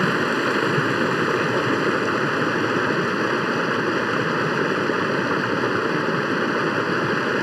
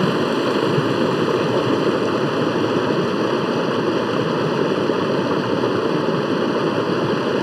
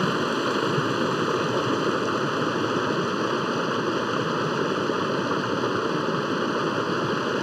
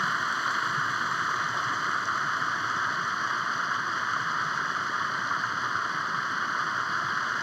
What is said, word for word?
(no speech)